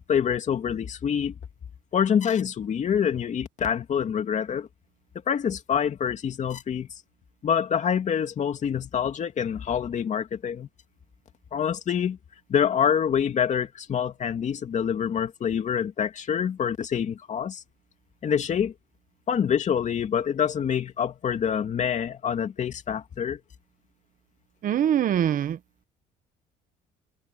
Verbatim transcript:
Flavor is overly sweet. Portion size is weird and you eat a handful and regret it. The price is fine for seasonal treats, but the hype is mostly nostalgic and holiday marketing. Honestly, there are way better small candies that deliver more flavor and texture for the same cost. And the shape, fun visually, but it doesn't make up for the meh on a taste factor. Mmm.